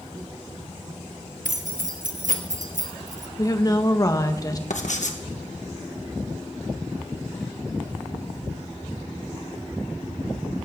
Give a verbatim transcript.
We have now arrived at